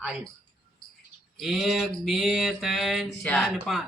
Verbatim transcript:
આવ્યો એક બે ત્રણ ચાર પાંચ